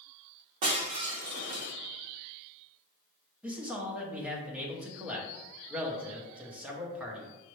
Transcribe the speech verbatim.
This is all that we have been able to collect relative to the several party